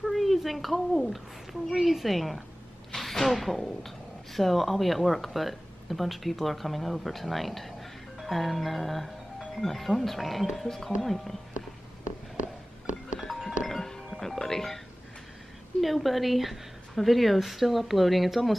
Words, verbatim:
freezing cold, freezing, so cold. So I'll be at work, but a bunch of people are coming over tonight, and uh, oh, my phone's ringing. Who's calling me? Uh, nobody. Nobody. My video is still uploading. It's almost